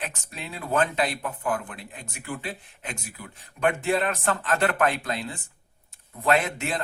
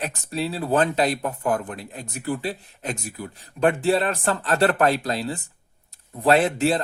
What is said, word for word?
explain in one type of forwarding, execute, execute. But there are some other pipelines where there